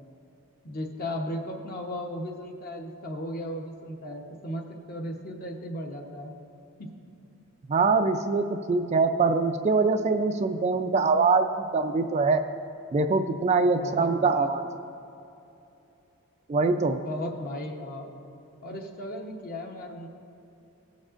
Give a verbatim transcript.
जिसका ब्रेकअप ना हुआ वो भी सुनता है, जिसका हो गया वो भी सुनता है, तो समझ सकते हो रेशियो तो ऐसे ही बढ़ जाता है। हाँ रेशियो तो ठीक है, पर उसके वजह से नहीं सुनते हैं, उनका आवाज की कम भी तो है। देखो कितना ही अच्छा बहुत उनका बहुत आवाज। वही तो। बहुत भाई। और और स्ट्रगल भी किया है उन्होंने।